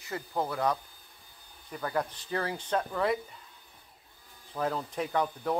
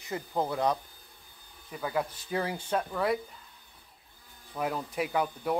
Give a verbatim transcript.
Should pull it up. See if I got the steering set right so I don't take out the door.